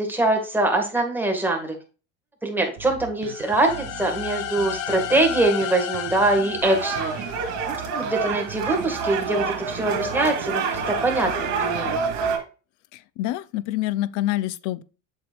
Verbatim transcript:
Отличаются основные жанры? Например, в чём там есть разница между стратегиями, возьмем, да, и экшеном? Можно ли где-то найти выпуски, где вот это всё объясняется на каких-то понятных примерах? Да, например, на канале "Стоп".